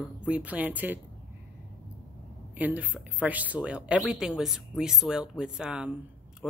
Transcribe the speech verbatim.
replanted in the fresh soil. Everything was resoiled with um,